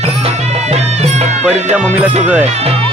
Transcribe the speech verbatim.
परीच्या मम्मीला शोधत आहे.